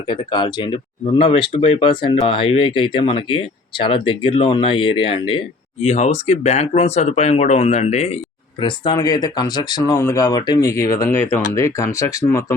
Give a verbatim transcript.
అయితే కాల్ చేయండి. ఉన్న వెస్ట్ బైపాస్ అండ్ హైవేకి అయితే మనకి చాలా దగ్గరలో ఉన్న ఏరియా అండి. ఈ హౌస్ కి బ్యాంక్ లోన్ సదుపాయం కూడా ఉందండి. ప్రస్తుతానికి అయితే కన్స్ట్రక్షన్ లో ఉంది కాబట్టి మీకు ఈ విధంగా అయితే ఉంది. కన్స్ట్రక్షన్ మొత్తం